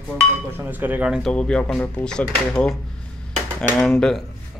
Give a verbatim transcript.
कोई क्वेश्चन इसके रिगार्डिंग तो वो भी आप अंदर पूछ सकते हो। एंड